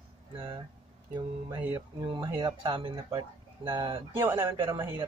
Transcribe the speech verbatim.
na yung mahirap, yung mahirap sa amin na part na ginawa namin pero mahirap